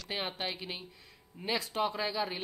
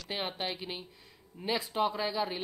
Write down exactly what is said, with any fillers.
आता है कि नहीं। नेक्स्ट स्टॉक रहेगा